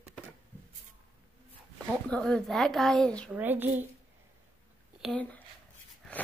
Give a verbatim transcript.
Oh no, that guy is Reggie. And